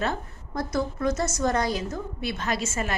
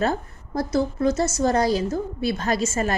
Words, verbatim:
ಮತ್ತು ಪ್ಲುತ ಸ್ವರ ಎಂದು ವಿಭಾಗಿಸಲಾಗಿದೆ.